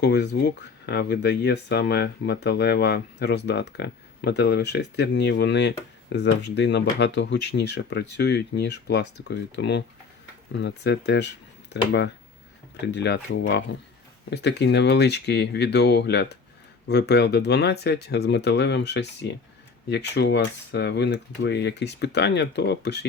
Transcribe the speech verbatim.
Коли звук видає саме металева роздатка. Металеві шестерні, вони завжди набагато гучніше працюють, ніж пластикові, тому на це теж треба приділяти увагу. Ось такий невеличкий відеоогляд ве пе ел де дванадцять з металевим шасі. Якщо у вас виникли якісь питання, то пишіть.